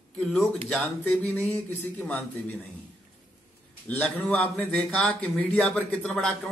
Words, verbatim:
कि लोग जानते भी नहीं है, किसी की मानते भी नहीं। लखनऊ आपने देखा कि मीडिया पर कितना बड़ा